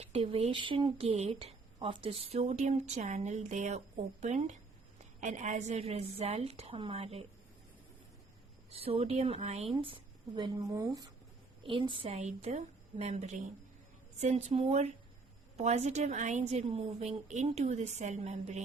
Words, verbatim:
activation gate of the sodium channel they are opened, and as a result हमारे sodium ions will move inside the membrane. Since more positive ions are moving into the cell membrane,